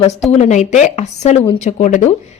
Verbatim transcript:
వస్తువులనైతే అస్సలు ఉంచకూడదు.